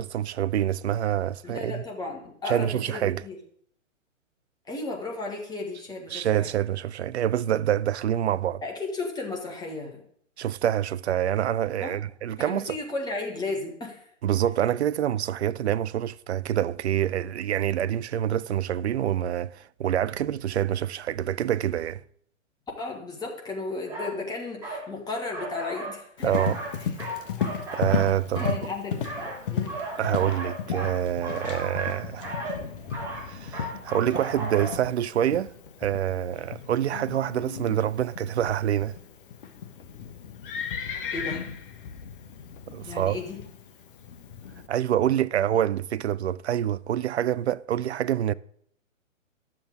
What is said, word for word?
قصة مشاغبين اسمها اسمها لا لا ايه؟ طبعا شاهد ما اقرا شافش بكتير حاجة. بكتير. ايوه برافو عليك، هي دي شاهد ما شافش شاهد حاجه. شاهد ما شافش حاجة، هي بس دا دا داخلين مع بعض. اكيد شفت المسرحيه. شفتها شفتها يعني انا اه، يعني الكام يعني مس... بتيجي كل عيد لازم. بالظبط، انا كده كده المسرحيات اللي هي مشهورة شفتها كده اوكي. يعني القديم شوية مدرسة المشاغبين وما والعيال كبرت وشاهد ما شافش حاجة، ده كده كده يعني. اه بالظبط، كانوا ده, ده كان مقرر بتاع العيد. اه. آه، طب طيب عندك. مم. هقول لك آه هقول لك واحد سهل شوية. آه قول لي حاجة واحدة بس من اللي ربنا كاتبها علينا. ايه ده؟ يعني ايه صعب. دي؟ ايوه قول لي، آه، هو اللي في كده بالظبط. ايوه قول لي حاجة بقى، قول لي حاجة من